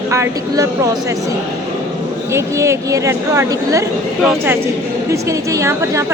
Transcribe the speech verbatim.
Articular processing, एक ये एक ये रेट्रो आर्टिकुलर प्रोसेसिंग। फिर इसके नीचे यहाँ पर जहाँ पर